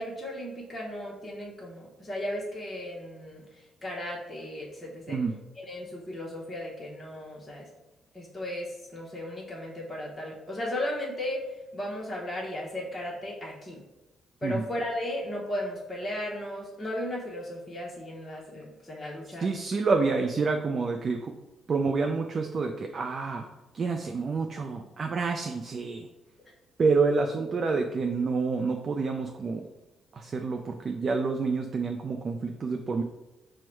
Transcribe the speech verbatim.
lucha olímpica no tienen como, o sea, ya ves que en karate, etcétera, Mm, tienen su filosofía de que no, o sea, es- esto es, no sé, únicamente para tal, o sea, solamente vamos a hablar y hacer karate aquí, pero mm. fuera de no podemos pelearnos, no había una filosofía así en las, eh, pues, en la Sí, lucha. sí lo había, y sí era como de que ju- promovían mucho esto de que, ah, quiéranse mucho, abrácense. Pero el asunto era de que no, no podíamos como hacerlo porque ya los niños tenían como conflictos de por medio.